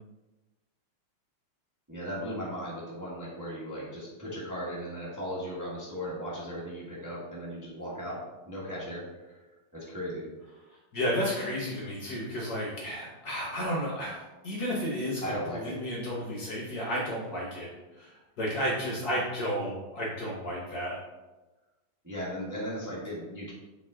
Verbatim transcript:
Yeah, that blew my mind with the one, like, where you, like, just put your card in and then it follows you around the store and it watches everything you pick up, and then you just walk out. No cashier. That's crazy. Yeah, that's crazy to me too because, like, I don't know. Even if it is I don't like it. completely and totally safe, yeah, I don't like it. Like, I just I don't I don't like that. Yeah, and then and then it's like it you